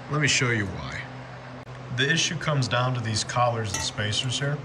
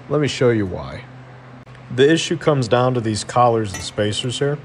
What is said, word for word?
Let me show you why. The issue comes down to these collars and spacers here.